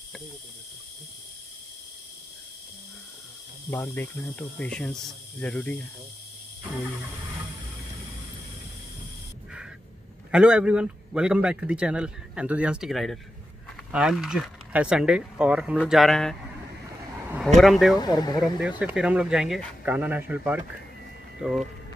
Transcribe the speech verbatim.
बाग देखना है तो पेशेंस ज़रूरी है, वही है। Hello everyone, welcome back to the channel enthusiastic rider. आज है संडे और हम लोग जा रहे हैं भोरमदेव, और भोरमदेव से फिर हम लोग जाएंगे कान्हा नेशनल पार्क। तो